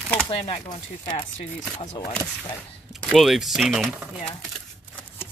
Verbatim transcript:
Hopefully I'm not going too fast through these puzzle ones, but... Well, they've seen them. Yeah.